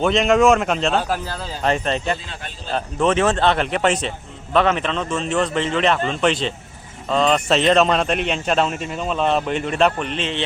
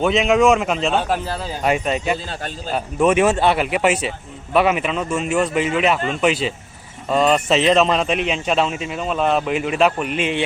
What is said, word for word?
हो जाएगा भी और में कम ज़्यादा कम ज़्यादा ऐसा है क्या? दो दिवस आकल के पैसे बघा मित्रांनो, दोन दिवस बैलजोडी आकलून पैसे. सय्यद अमानत अली यांच्या दावणीतील मी तुम्हाला बैलजोडी दाखवली.